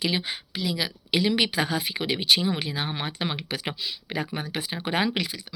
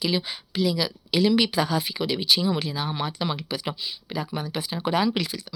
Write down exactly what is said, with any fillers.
வாழ்க்கையிலையும் பிள்ளைங்க எலும்பி பிரகாசிக்கக்கூடிய விஷயங்கள் மூலியம் நான் மாற்றம் அளிப்பதும் பிதாக்குமாரன் பிரச்சனை கொடான் பிடிச்சி